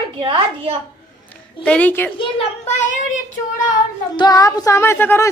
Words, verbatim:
गिरा दिया। तेरी के ये लंबा है और ये चौड़ा और लंबा। तो आप उसामा ऐसा करो,